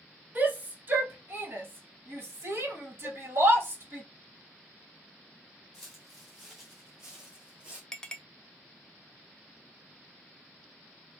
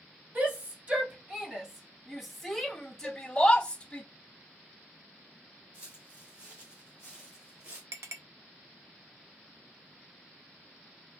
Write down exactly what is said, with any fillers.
Mister Penis, you seem to be lost be-